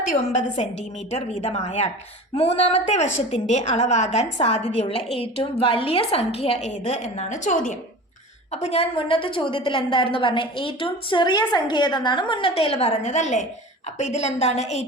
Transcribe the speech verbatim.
ഒമ്പത് സെന്റിമീറ്റർ വീതമായാൽ മൂന്നാമത്തെ വശത്തിന്റെ അളവാകാൻ സാധ്യതയുള്ള ഏറ്റവും വലിയ സംഖ്യ ഏത് എന്നാണ് ചോദ്യം. അപ്പൊ ഞാൻ മുന്നത്തെ ചോദ്യത്തിൽ എന്തായിരുന്നു പറഞ്ഞത്? ഏറ്റവും ചെറിയ സംഖ്യ ഏതെന്നാണ് മുന്നത്തേൽ പറഞ്ഞതല്ലേ? അപ്പൊ ഇതിലെന്താണ്